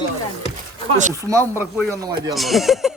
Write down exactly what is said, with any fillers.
Fumava um bracuio na maioria.